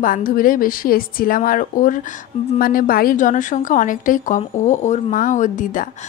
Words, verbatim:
বান্ধবীরাই বেশি এসেছিলাম আর ওর মানে বাড়ির জনসংখ্যা অনেকটাই কম, ও ওর মা ওর দিদা